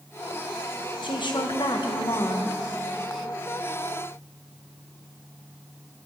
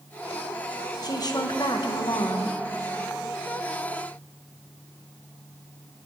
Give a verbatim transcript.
G-Shock back at land.